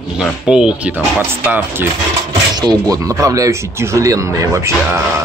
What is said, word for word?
не знаю, полки, там, подставки, что угодно. Направляющие тяжеленные вообще.